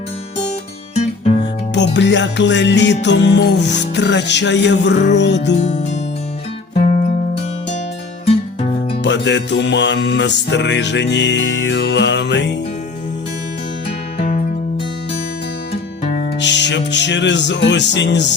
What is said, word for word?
Поблякле літо, мов втрачає вроду, паде туман на стрижені лани, щоб через осінь